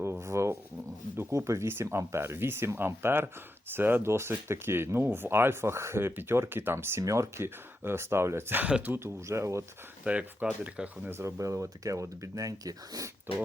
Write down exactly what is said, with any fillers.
в докупи вісім ампер. вісім ампер це досить такий, ну в альфах п'ятерки, там сімерки ставляться. Тут вже от, так як в кадриках вони зробили от таке от бідненькі, то